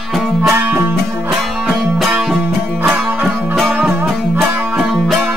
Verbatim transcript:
(no speech)